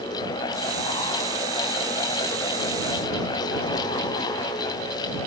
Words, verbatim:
(no speech)